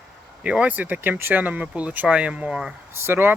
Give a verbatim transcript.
І ось і таким чином ми отримуємо сироп.